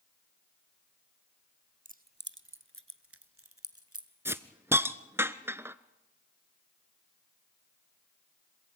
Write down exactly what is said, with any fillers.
(no speech)